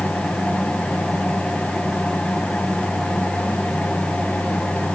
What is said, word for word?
(no speech)